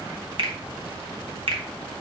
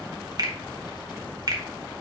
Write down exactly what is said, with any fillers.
(no speech)